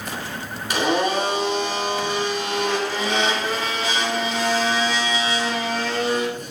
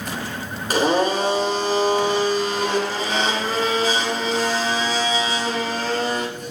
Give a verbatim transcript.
(no speech)